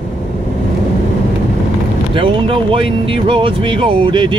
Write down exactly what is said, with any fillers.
Down the windy roads we go, they